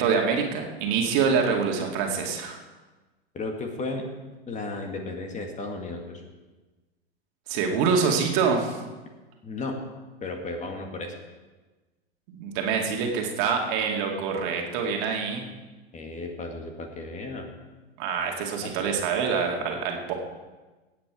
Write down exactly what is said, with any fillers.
de América, inicio de la Revolución Francesa. Creo que fue la independencia de Estados Unidos, pues. ¿Seguro, Sosito? No, pero pues vamos por eso. Déjame decirle que está en lo correcto, bien ahí. Eh, paso para que vea. Ah, este Sosito le sabe al, al, al pop.